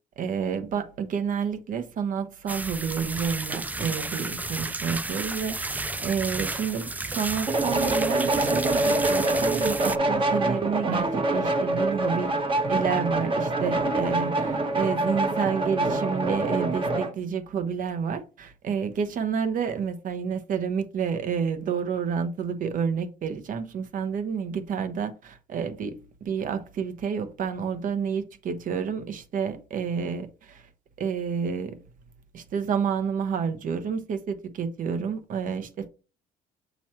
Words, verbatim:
Eee, ba genellikle sanatsal hobilerimle ilgili konuşma yapıyoruz ve eee, şimdi sanatsal aktivitelerimi gerçekleştirdiğim hobiler var. İşte eee, eee, zihinsel gelişimini eee, destekleyecek hobiler var. Eee, geçenlerde mesela yine seramikle eee, doğru orantılı bir örnek vereceğim. Şimdi sen dedin ya gitarda eee, bir bir aktivite yok. Ben orada neyi tüketiyorum? İşte eee, eee, işte zamanımı harcıyorum, sesi tüketiyorum, eee, işte